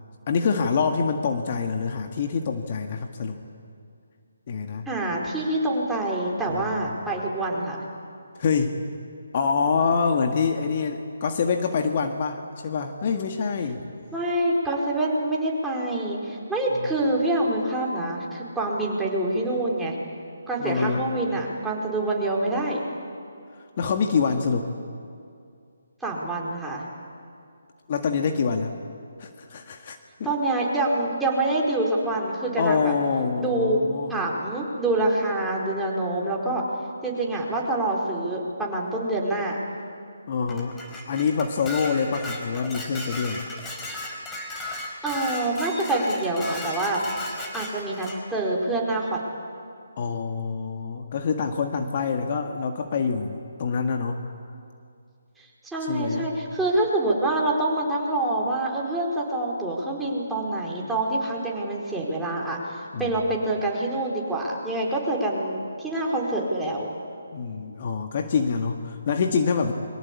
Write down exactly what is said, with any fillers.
อันนี้คือหารอบที่มันตรงใจหรือหาที่ที่ตรงใจนะครับสรุปยังไงนะหาที่ที่ตรงใจแต่ว่าไปทุกวันค่ะเฮ้ยอ๋อเหมือนที่ไอ้นี่ก็เซเว่นก็ไปทุกวันป่ะใช่ป่ะเฮ้ยไม่ใช่ไม่ก็เซเว่นไม่ได้ไปไม่คือพี่เอามือภาพนะคือกวางบินไปดูที่นู่นไงกวางเสียค่าเครื่องบินอ่ะกวางจะดูวันเดียวไม่ได้แล้วเขามีกี่วันสรุปสามวันค่ะแล้วตอนนี้ได้กี่วันแล้วตอนเนี้ยยังยังไม่ได้ดิวสักวันคือกำลังแบบดูผังดูราคาดูแนวโน้มแล้วก็จริงๆอ่ะว่าจะรอซื้อประมาณต้นเดือนหน้าอ๋ออันนี้แบบโซโล่เลยป่ะหรือว่ามีเพื่อนไปด้วยเออน่าจะไปคนเดียวค่ะแต่ว่าอาจจะมีนัดเจอเพื่อนหน้าคอนอ๋อก็คือต่างคนต่างไปแล้วก็เราก็ไปอยู่ตรงนั้นนะเนาะใช่ใช่ไหมใช่คือถ้าสมมติว่าเราต้องมานั่งรอว่าเออเพื่อนจะจองตั๋วเครื่องบินตอนไหนจองที่พักยังไงมันเสียเวลาอ่ะเป็นเราไปเจอกันที่นู่นดีกว่ายังไงก็เจอกันที่หน้าคอนเสิร์ตอยู่แล้วอืมอ๋อก็จริงอะเนาะแล้วที่จริงถ้าแบบ